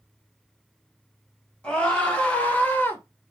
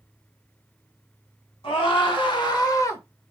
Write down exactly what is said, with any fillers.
(no speech)